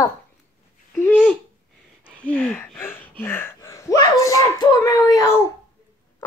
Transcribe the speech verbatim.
What was that for, Mario?